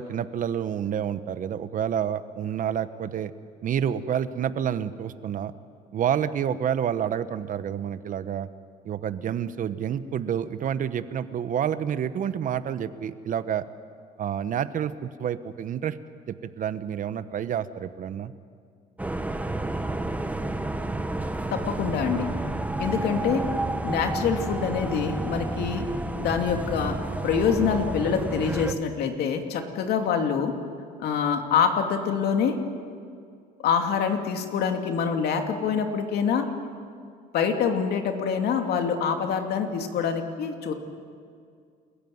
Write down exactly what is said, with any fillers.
చిన్నపిల్లలు ఉండే ఉంటారు గదా! ఒకవేళ ఉన్నా లేకపోతే మీరు ఒకవేళ చిన్న పిల్లల్ని చూస్తున్నా, వాళ్ళకి ఒకవేళ వాళ్ళు అడుగుతుంటారు గదా! మనకిలాగా ఈ ఒక జెమ్స్, జంక్ ఫుడ్ ఇటువంటివి చెప్పినప్పుడు వాళ్ళకి మీరు ఎటువంటి మాటలు జెప్పి ఇలాగ ఆహ్, నేచురల్ ఫుడ్స్ వైపు ఒక ఇంట్రెస్ట్ తెప్పించడానికి మీరేమన్నా ట్రై జేస్తారా ఎప్పుడన్నా? తప్పకుండా అండి. ఎందుకంటే న్యాచురల్ ఫుడ్ అనేది మనకి దాని యొక్క ప్రయోజనాలు పిల్లలకు తెలియజేసినట్లయితే చక్కగా వాళ్ళు ఆహ్, ఆ పద్ధతుల్లోనే ఆహారాన్ని తీసుకోవడానికి మనం లేకపోయినప్పటికైనా, బయట ఉండేటప్పుడైనా వాళ్ళు ఆ పదార్థాన్ని తీసుకోవడానికి చూ